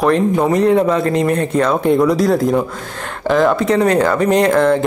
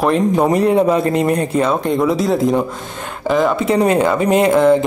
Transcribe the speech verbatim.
Coin නොමිලේ ලබා ගැනීමේ හැකියාවක් ඒගොල්ලෝ දීලා තියෙනවා. අපි කියන්නේ මේ අපි මේ